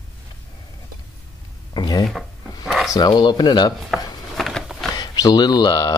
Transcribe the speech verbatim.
Okay, so now we'll open it up. There's a little uh,